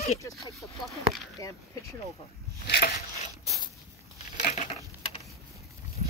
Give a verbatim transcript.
Get. Just take the fluff and pitch it over.